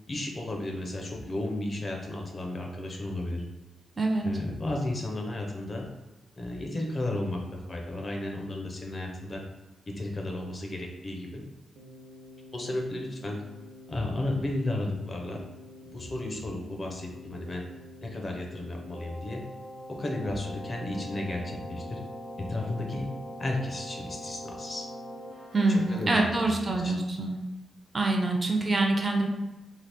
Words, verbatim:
İş olabilir mesela, çok yoğun bir iş hayatına atılan bir arkadaşın olabilir. Evet. Eee, bazı insanların hayatında, eee, yeteri kadar olmakta fayda var. Aynen onların da senin hayatında yeteri kadar olması gerektiği gibi. O sebeple lütfen, aaa, ara belirli aralıklarla bu soruyu sorun, bu bahsettiğim, hani, ben ne kadar yatırım yapmalıyım diye. O kalibrasyonu kendi içinde gerçekleştir. Etrafındaki herkes için istisnasız. Hımm. Çok önemli Evet, doğru senin için. söylüyorsun. Aynen çünkü yani kendim